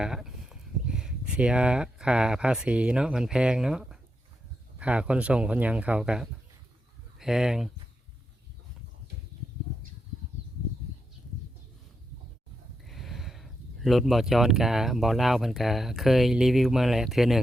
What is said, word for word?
เสียค่าภาษีเนาะมันแพงเนาะค่าคนส่งคนยังเขากะแพงรถบ่อจอนกะบ่อเล่าเพิ่นกะเคยรีวิวมาแล้วเทื่อหนึ่ง